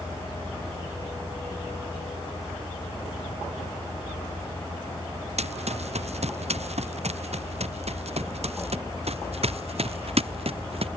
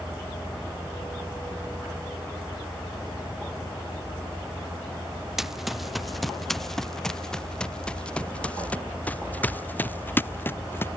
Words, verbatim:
(no speech)